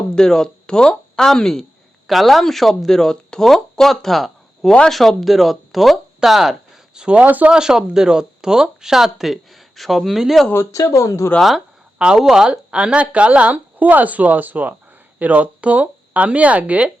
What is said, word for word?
শব্দের অর্থ আমি, কালাম শব্দের অর্থ কথা, হুয়া শব্দের অর্থ তার, সোয়া সোয়া শব্দের অর্থ সাথে। সব মিলিয়ে হচ্ছে বন্ধুরা আওয়াল আনা কালাম হুয়া সোয়া সোয়া। এর অর্থ আমি আগে